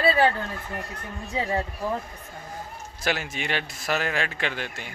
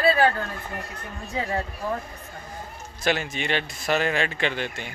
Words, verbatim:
Red होने चाहिए क्योंकि मुझे रेड बहुत पसंद है। चलें जी रेड, सारे रेड कर देते हैं।